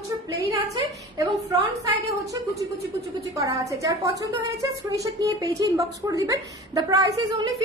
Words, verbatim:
Plane আছে এবং front সাইডে হচ্ছে কুচি কুচি কুচি কুচি করা আছে। যার পছন্দ হয়েছে স্ক্রিনশট নিয়ে পেজে ইনবক্স করে দিবেন। The price is only